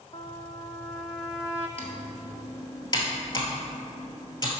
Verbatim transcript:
(no speech)